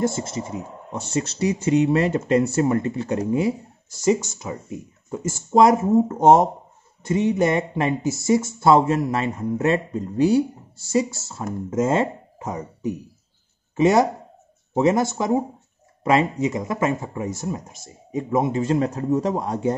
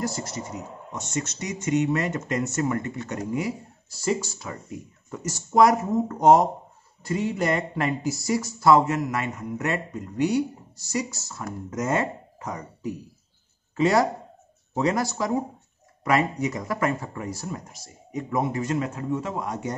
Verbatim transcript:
Sixty three, और sixty three में जब टेन से मल्टीपल करेंगे सिक्स थर्टी, तो square root of three lakh ninety six thousand nine hundred will be six hundred thirty. Clear हो गया ना स्क्वायर रूट। प्राइम ये क्या होता है प्राइम फैक्टराइजेशन मेथड से। एक लॉन्ग डिवीजन मेथड भी होता है वो आ गया है।